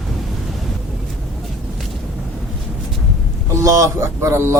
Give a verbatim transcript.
আল্লাহু আকবার। আল্লাহ